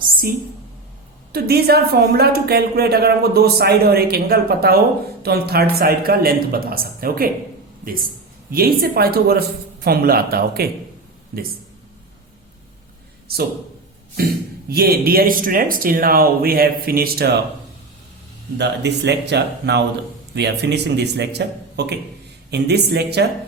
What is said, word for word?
सी। तो these are formula to calculate, अगर हमको दो साइड और एक एंगल पता हो तो हम थर्ड साइड का लेंथ बता सकते हैं। ओके दिस, यही से पाइथागोरस फॉर्मूला आता है। ओके दिस, सो ये dear students, till now we have finished the this lecture. Now the, we are finishing this lecture. Okay, in this lecture